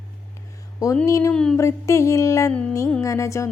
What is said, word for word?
ഒന്നിനും വൃത്തിയില്ലെന്നിങ്ങനെ ചൊന്ന